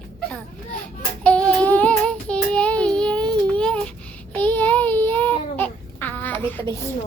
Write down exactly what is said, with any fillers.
Tabi-tabi.